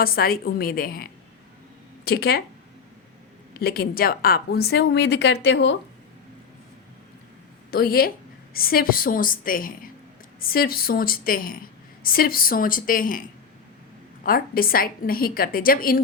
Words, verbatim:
बहुत सारी उम्मीदें हैं, ठीक है। लेकिन जब आप उनसे उम्मीद करते हो तो ये सिर्फ सोचते हैं, सिर्फ सोचते हैं, सिर्फ सोचते हैं और डिसाइड नहीं करते। जब इन